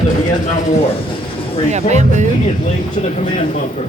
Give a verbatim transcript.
The Vietnam War, where he yeah, reported repeatedly to the command bunker.